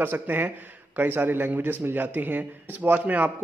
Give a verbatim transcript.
कर सकते हैं, कई सारी लैंग्वेजेस मिल जाती हैं। इस वॉच में आपको